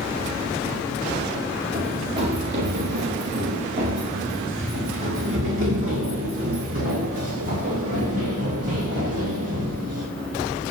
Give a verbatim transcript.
(no speech)